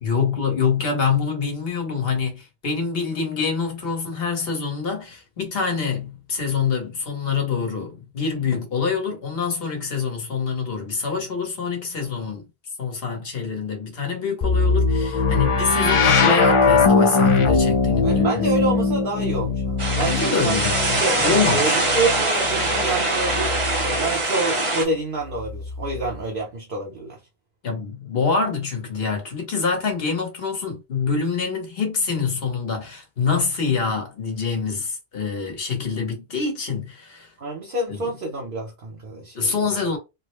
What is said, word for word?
Yok, la- yok ya, ben bunu bilmiyordum. Hani benim bildiğim Game of Thrones'un her sezonunda bir tane sezonda sonlara doğru bir büyük olay olur. Ondan sonraki sezonun sonlarına doğru bir savaş olur. Sonraki sezonun son sa- şeylerinde bir tane büyük olay olur. Hani bir sezon atlaya atlaya savaş sahneleri çektiğini Ben, biliyorum. bence öyle olmasa da daha iyi olmuş ama. Bence de bak, evet, oldukça yani yapımcının yaptığı bir- belki o, o dediğinden de olabilir. O yüzden öyle yapmış da olabilirler. Ya boğardı çünkü diğer türlü, ki zaten Game of Thrones'un bölümlerinin hepsinin sonunda nasıl ya diyeceğimiz e, şekilde bittiği için Yani bir sezon, son sezon biraz kanka e, şey son gibi. sezon